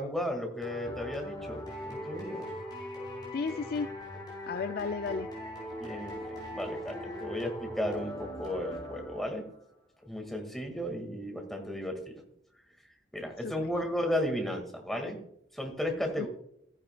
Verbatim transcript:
jugar lo que te había dicho otro día? Sí, sí, sí. A ver, dale, dale. Bien, vale, Katia, te voy a explicar un poco el juego, ¿vale? Es muy sencillo y bastante divertido. Mira, es un juego de adivinanzas, ¿vale? Son tres categorías.